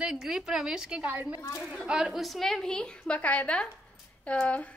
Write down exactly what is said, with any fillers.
गृह प्रवेश के कार्ड में, और उसमें भी बाकायदा